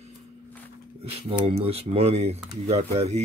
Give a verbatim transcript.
It's no much money. You got that heat.